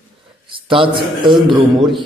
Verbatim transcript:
Stați în drumuri.